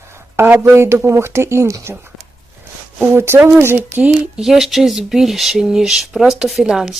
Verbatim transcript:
аби допомогти іншим. У цьому житті є щось більше, ніж просто фінанси.